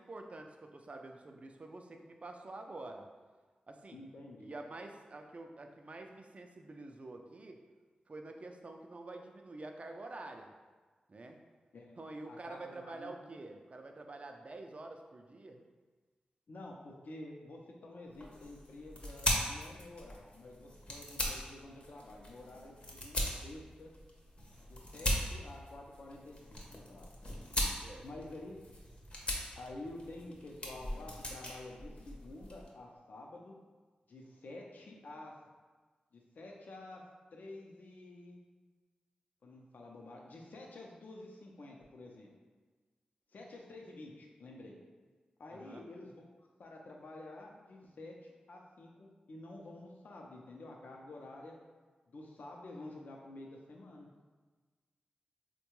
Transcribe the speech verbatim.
importantes que eu estou sabendo sobre isso foi você que me passou agora. Assim, entendi. E a, mais, a, que eu, a que mais me sensibilizou aqui foi na questão que não vai diminuir a carga horária, né? Então aí o cara vai trabalhar o quê? O cara vai trabalhar dez horas por dia? Não, porque você está um exemplo de empresa não é no horário, mas você está um exemplo de trabalho. No horário de segunda a sexta, de sete a quatro e quarenta e cinco. Mas aí, aí tem pessoal lá que trabalha de segunda a sábado, de sete às três e... para não falar bobagem, de sete às duas e cinquenta, por exemplo. sete às três e vinte, lembrei. Aí uhum. eles vão passar a trabalhar de sete às cinco e não vão no sábado, entendeu? A carga horária do sábado eles vão jogar para o meio da semana.